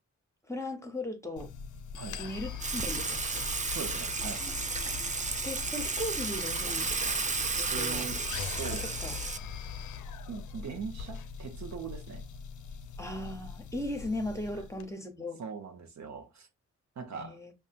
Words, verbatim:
フランクフルトはい。にいるんですそうですね。はい。で、これ飛行機で移動するんですか？えーっと、電車、鉄道ですね。ああ、いいですね。またヨーロッパの鉄道。そうなんですよ。なんか、へえ。